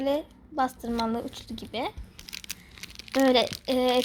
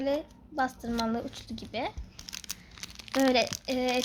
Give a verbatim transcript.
ve bastırmalı uçlu gibi. Böyle e,